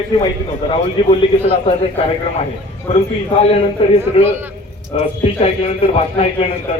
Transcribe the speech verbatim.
माहिती नव्हतं. राहुलजी बोलले की सर असा एक कार्यक्रम आहे, परंतु इथं आल्यानंतर हे सगळं स्पीच ऐकल्यानंतर, भाषण ऐकल्यानंतर